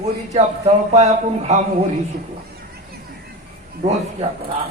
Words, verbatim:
पोरीच्या तळपायातून घाम होरी सुटला. डोसक्यात